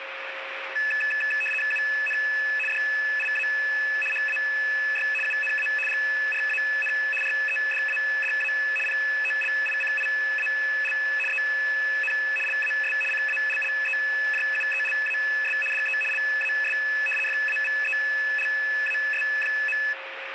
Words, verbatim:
(no speech)